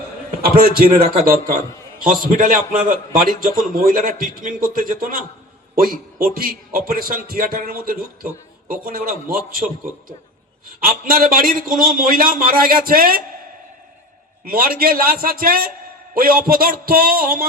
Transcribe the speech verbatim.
আপনাদের জেনে রাখা দরকার, হসপিটালে আপনার বাড়ির যখন মহিলারা ট্রিটমেন্ট করতে যেত না, ওই ওটি অপারেশন থিয়েটারের মধ্যে ঢুকতো, ওখানে ওরা মৎসব করতো। আপনার বাড়ির কোনো মহিলা মারা গেছে, মর্গে লাশ আছে, ওই অপদার্থ